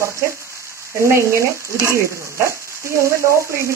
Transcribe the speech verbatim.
കുറച്ച് എണ്ണ ഇങ്ങനെ ഉരുകി വരുന്നുണ്ട്. തീ ഒന്ന് ലോ ഫ്ലെയിമിൽ